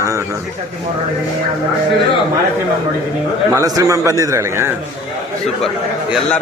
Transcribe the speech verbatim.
Malashree ma'am ಬಂದಿದ್ರೆ ಅಲ್ಲಿಗೆ. Super. ಎಲ್ಲ